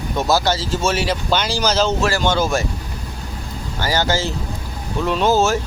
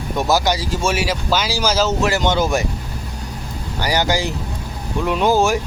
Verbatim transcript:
તો બાકાજી બોલીને પાણીમાં જવું પડે મારો ભાઈ. અહીંયા કંઈ ઓલું ન હોય